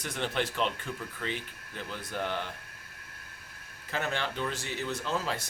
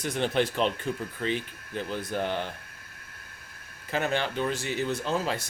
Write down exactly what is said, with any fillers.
This is in a place called Cooper Creek that was uh, kind of an outdoorsy. It was owned by